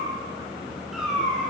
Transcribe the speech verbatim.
(no speech)